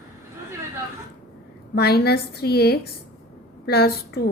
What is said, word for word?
minus three x plus two